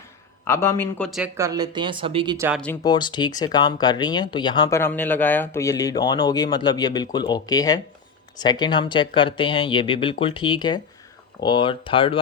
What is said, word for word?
अब हम इनको चेक कर लेते हैं, सभी की चार्जिंग पोर्ट्स ठीक से काम कर रही हैं। तो यहाँ पर हमने लगाया तो ये लीड ऑन होगी, मतलब ये बिल्कुल ओके है। सेकंड हम चेक करते हैं, ये भी बिल्कुल ठीक है। और थर्ड